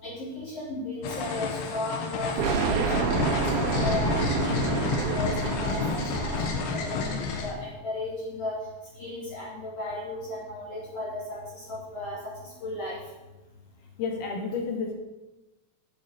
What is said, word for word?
Education builds a strong uh, foundation where individuals understand national development, uh, encouraging uh, skills and the values and knowledge for the success of uh, successful life. Yes, education